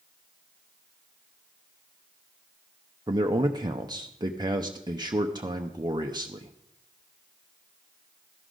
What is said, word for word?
From their own accounts, they passed a short time gloriously.